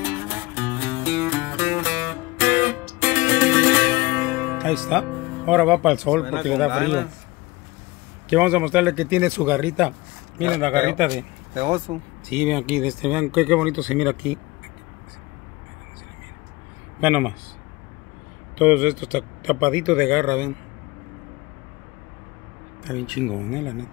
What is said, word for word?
Ahí está. Ahora va para el sol porque le da frío. Ganas. Aquí vamos a mostrarle que tiene su garrita. Miren la garrita de, de oso. Sí, vean aquí, de este, vean qué, qué bonito se mira aquí. Vean nomás. Todo esto está tapadito de garra, ven. Está bien chingón, ¿eh? La neta.